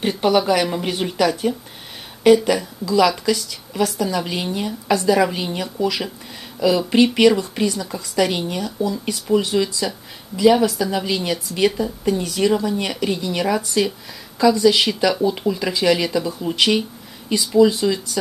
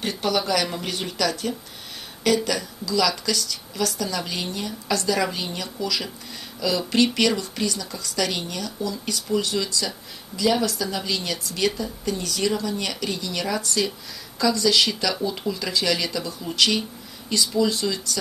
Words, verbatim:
предполагаемом результате это гладкость, восстановление, оздоровление кожи. При первых признаках старения он используется для восстановления цвета, тонизирования, регенерации, как защита от ультрафиолетовых лучей, используется